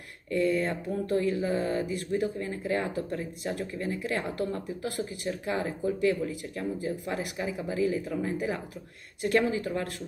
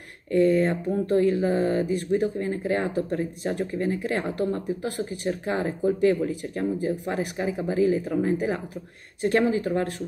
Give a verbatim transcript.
e appunto il disguido che viene creato, per il disagio che viene creato, ma piuttosto che cercare colpevoli, cerchiamo di fare scaricabarile tra un ente e l'altro, cerchiamo di trovare soluzioni.